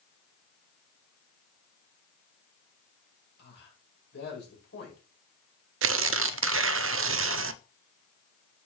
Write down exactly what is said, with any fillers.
Ah, that is the point.